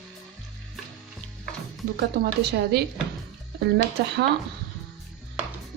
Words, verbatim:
دوكا الطوماطيش هذه الماء تاعها